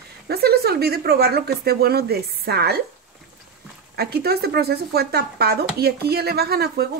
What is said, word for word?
No se les olvide probar lo que esté bueno de sal. Aquí todo este proceso fue tapado y aquí ya le bajan a fuego